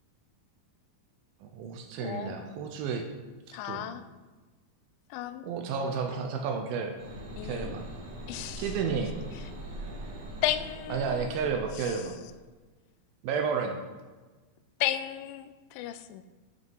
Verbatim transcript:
오스트레일리아, 오, 호주의 수도. 사, 삼, 오, 잠깐만, 잠깐만, 잠깐만, 기다려. 기다려봐. 시드니. 땡. 아니야, 아니야, 기다려봐, 기다려봐. 멜버른. 땡. 틀렸습니다.